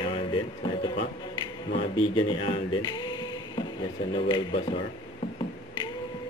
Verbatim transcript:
Ayan din. So, ito pa. Mga video ni Alan din. Yan sa Noel Bazaar.